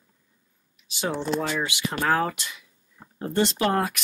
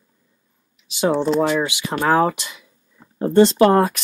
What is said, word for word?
So the wires come out of this box.